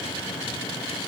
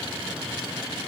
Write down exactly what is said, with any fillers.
(no speech)